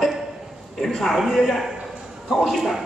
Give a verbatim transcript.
เห็นข่าวนี้เยอะแยะเขาก็คิดแบบ